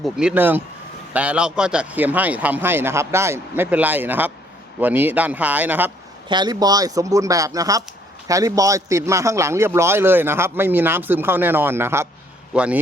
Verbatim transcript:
บุบนิดนึงแต่เราก็จะเคียมให้ทำให้นะครับได้ไม่เป็นไรนะครับวันนี้ด้านท้ายนะครับแคลิบอยสมบูรณ์แบบนะครับแคลิบอยติดมาข้างหลังเรียบร้อยเลยนะครับไม่มีน้ำซึมเข้าแน่นอนนะครับวันนี้